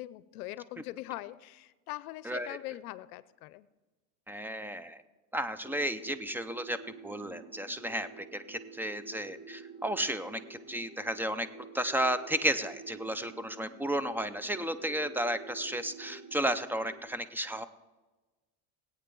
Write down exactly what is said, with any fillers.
মুগ্ধ এরকম যদি হয় তাহলে সেটাও রাইট, বেশ রাইট। ভালো কাজ করে। হ্যাঁ। না আসলে এই যে বিষয়গুলো যে আপনি বললেন যে আসলে হ্যাঁ, ব্রেকের ক্ষেত্রে যে অবশ্যই অনেক ক্ষেত্রেই দেখা যায় অনেক প্রত্যাশা থেকে যায়। যেগুলো আসলে কোন সময় পূরণ হয় না। সেগুলো থেকে দ্বারা একটা স্ট্রেস চলে আসাটা অনেকটা খানিকি স্বাভা